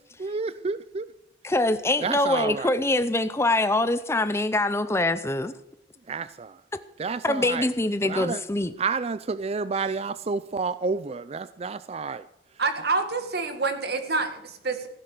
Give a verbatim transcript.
Cause ain't That's no way right. Courtney has been quiet all this time and ain't got no classes. That's all. That's Her all babies right. needed to go done, to sleep. I done took everybody out so far over. That's that's all right. I, I'll just say one thing. It's not specific.